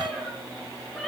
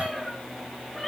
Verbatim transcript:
(no speech)